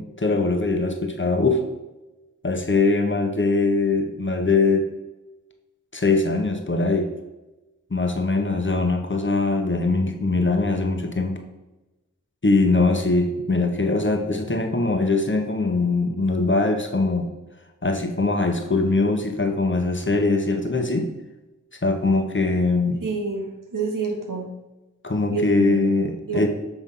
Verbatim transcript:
Te lo juro que yo la escuchaba, uff, hace más de, más de seis años por ahí, más o menos, o sea, una cosa de hace mil, mil años, hace mucho tiempo. Y no, sí, mira que, o sea, eso tiene como, ellos tienen como un- unos vibes como, así como High School Musical, como esas series, ¿cierto que sí? O sea, como que, Sí, eso es cierto. como Eh, que, lo- eh,